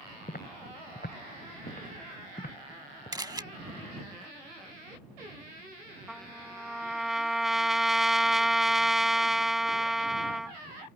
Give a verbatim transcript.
(no speech)